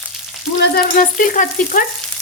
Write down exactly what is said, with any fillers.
मुलं जर नसतील खात तिखट